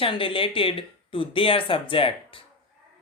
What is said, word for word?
and related to their subject.